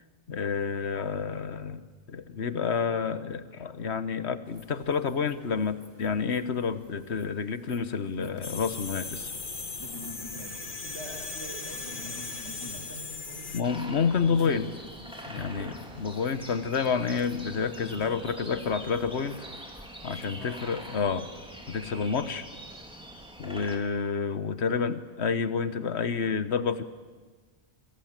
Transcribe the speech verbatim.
آه، بيبقى يعني أك- بتاخد ثلاثة بوينت لما ت- يعني ايه تضرب ت- رجليك تلمس ال- راس المنافس. مم- ممكن ببوينت، يعني ببوينت. فانت دايما ايه بتركز، اللعيبه بتركز اكتر على ثلاثة بوينت عشان تفرق، اه بتكسب الماتش. و... وتقريبا اي بوينت بقى، اي ضربه في